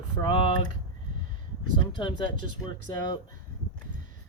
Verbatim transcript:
frog. Sometimes that just works out.